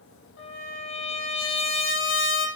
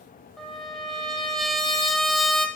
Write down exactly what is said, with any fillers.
(no speech)